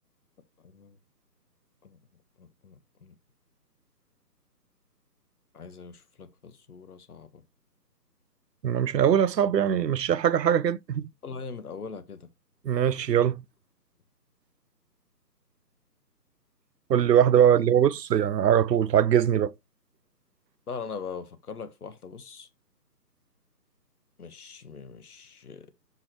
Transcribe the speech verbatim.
عايز اشوف لك فزورة صعبة. ما مش من أولها صعب يعني، مشيها حاجة حاجة كده. والله هي من اولها كده. ماشي يلا. قول لي واحدة بقى، اللي هو بص يعني على طول تعجزني بقى. لا انا بفكر لك في واحدة، بص. مش مش